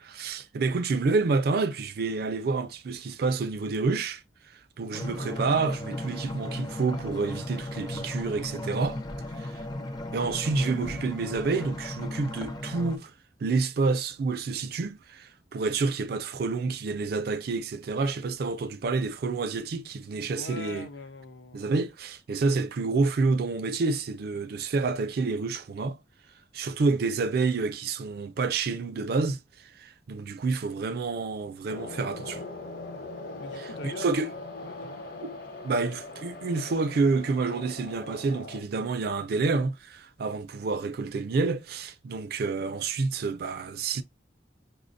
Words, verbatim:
Eh ben écoute, je vais me lever le matin et puis je vais aller voir un petit peu ce qui se passe au niveau des ruches. Donc je me prépare, je mets tout l'équipement qu'il me faut pour éviter toutes les piqûres, et cetera. Et ensuite, je vais m'occuper de mes abeilles. Donc je m'occupe de tout l'espace où elles se situent pour être sûr qu'il n'y ait pas de frelons qui viennent les attaquer, et cetera. Je sais pas si tu avais entendu parler des frelons asiatiques qui venaient Ouais, chasser ouais, les, ouais, les ouais. abeilles. Et ça, c'est le plus gros fléau dans mon métier, c'est de, de se faire attaquer les ruches qu'on a. Surtout avec des abeilles euh, qui sont pas de chez nous de base. Donc du coup, il faut vraiment, vraiment faire attention. Mais du coup, Une fois que, t'arrives. Ouais, dis-moi. bah, une, une fois que, que ma journée s'est bien passée, donc évidemment, il y a un délai hein, avant de pouvoir récolter le miel. Donc euh, ensuite, bah, si